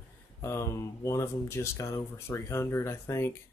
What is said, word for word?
Um, one of them just got over three hundred, I think.